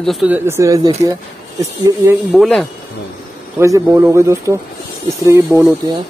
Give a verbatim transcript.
दोस्तों जैसे देखिए ये ये बॉल है, तो वैसे बॉल हो गई दोस्तों, इस तरह की बॉल होती है।